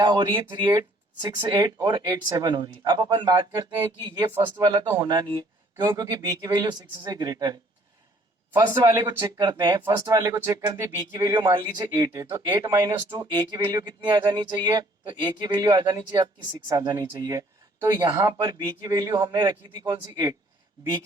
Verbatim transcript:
हो रही है थ्री एट सिक्स एट और एट सेवन हो रही है। अब अपन बात करते हैं कि ये फर्स्ट वाला तो होना नहीं है, क्यों? क्योंकि बी की वैल्यू सिक्स से ग्रेटर है। फर्स्ट वाले को चेक करते हैं, फर्स्ट वाले को चेक करते हैं, बी की वैल्यू मान लीजिए एट है, तो एट माइनस टू, ए की वैल्यू कितनी आ जानी चाहिए? तो ए की वैल्यू आ जानी चाहिए आपकी सिक्स आ जानी चाहिए। तो यहाँ पर बी की वैल्यू हमने रखी थी कौन सी? एट। बी